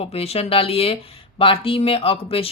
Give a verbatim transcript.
occupation डालिए, party में occupation